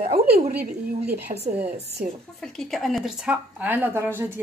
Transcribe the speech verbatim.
اولا يولي يولي بحال السيرو. فالكيكه انا درتها على درجه ديال